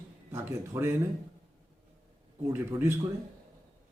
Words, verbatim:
তাকে ধরে এনে কোর্টে প্রডিউস করে